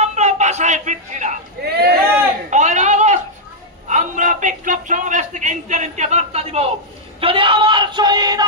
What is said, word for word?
আমরা বাসায় ফিরছি না। পয়লা আগস্ট আমরা বিক্ষোভ সমাবেশ থেকে ইন্টারিমকে বার্তা দিব, যদি আমার শহীদ